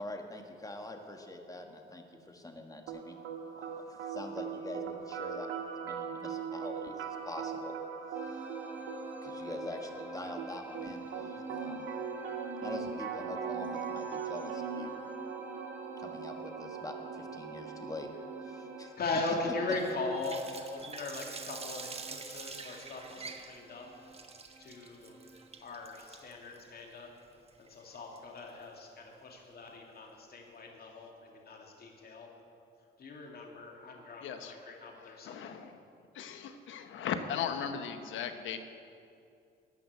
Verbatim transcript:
All right, thank you, Kyle. I appreciate that, and I thank you for sending that to me. Uh, sounds like you guys need to share that with as many municipalities as possible, because you guys actually dialed that one in. Um, I know some people in Oklahoma that might be jealous of you coming up with this about fifteen years too late. Kyle, can you recall, wasn't there like a couple of instances where stuff was cleaned up to our standards, kinda? And so South Dakota has kind of pushed for that even on a statewide level, maybe not as detailed. Do you remember? I'm drawing yes. like right now, but there's something. I don't remember the exact date.